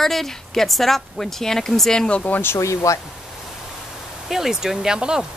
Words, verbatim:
Started, get set up. When Tiana comes in, we'll go and show you what Haley's doing down below.